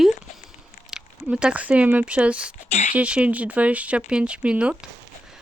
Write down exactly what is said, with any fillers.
My tak stajemy przez dziesięć do dwudziestu pięciu minut.